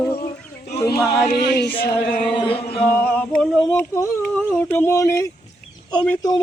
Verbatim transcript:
তোমারই শরণ। বন মুকুট মনে আমি তোমার